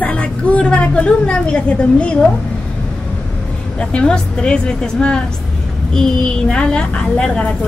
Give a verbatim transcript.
hasta la curva, la columna, mira hacia tu ombligo. Lo hacemos tres veces más. Inhala, alarga la columna.